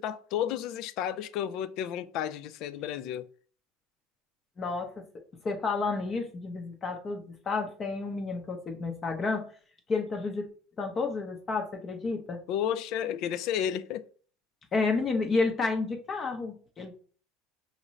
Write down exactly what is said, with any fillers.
citar todos os estados que eu vou ter vontade de sair do Brasil. Nossa, você falando isso, de visitar todos os estados, tem um menino que eu sigo no Instagram, que ele tá visitando todos os estados, você acredita? Poxa, eu queria ser ele. É, menino, e ele tá indo de carro. Ele